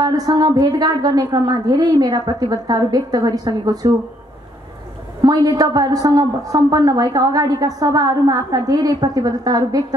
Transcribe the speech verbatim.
सँग भेटघाट गर्ने क्रममा धेरै मेरा प्रतिबद्धताहरू व्यक्त गरिसकेको छु। मैले तपाईहरुसँग सम्पन्न भएका अगाडिका सभाहरूमा आफ्ना धेरै प्रतिबद्धताहरू व्यक्त